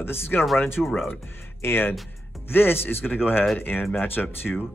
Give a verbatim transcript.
This is gonna run into a road, and this is gonna go ahead and match up to